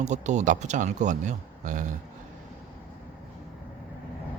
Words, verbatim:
것도 나쁘지 않을 것 같네요. 예.